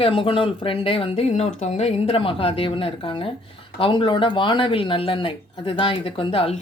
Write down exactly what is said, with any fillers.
முகநூல் ஃப்ரெண்டே வந்து இன்னொருத்தவங்க இந்திர மகாதேவ்னு இருக்காங்க. அவங்களோட வானவில் நல்லெண்ணெய் அதுதான் இதுக்கு வந்து அல்